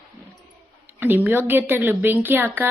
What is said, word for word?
ನಿಮ್ ಯೋಗ್ಯತೆಗಳು ಬೆಂಕಿ ಹಾಕ